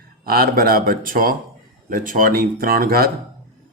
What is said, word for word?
R બરાબર છ એટલે છની ત્રણ ઘાત